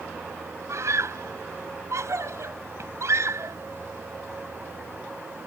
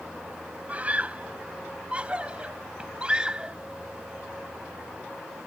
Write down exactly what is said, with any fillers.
(no speech)